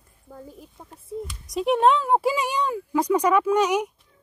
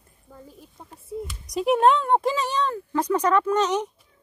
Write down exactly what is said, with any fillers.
Maliit pa kasi. Sige lang, okay na yan. Mas masarap nga eh.